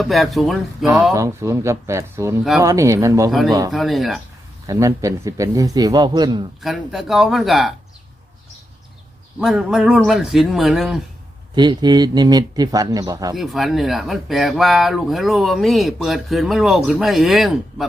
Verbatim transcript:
แปดศูนย์ยอสองศูนย์กับแปดศูนย์เพราะนี่มันบอกคุณบอกเท่านี้แหละคันมันเป็นสิเป็นที่สี่ว่าพื้นคันแต่เก่ามันก็มันมันรุ่นวันศิลป์มือหนึ่งที่ที่นิมิตที่ฝันเนี่ยบอกครับที่ฝันนี่แหละมันแปลกว่าลูกเฮโร่มีเปิดขึ้นมันโลขึ้นมาเอง